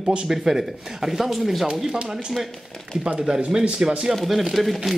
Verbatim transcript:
πώς συμπεριφέρεται. Αρκετά όμως με την εξαγωγή, πάμε να ανοίξουμε την παντενταρισμένη συσκευασία που δεν επιτρέπει τη